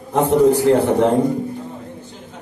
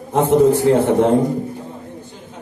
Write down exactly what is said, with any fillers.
אף אחד לא הצליח עדיין.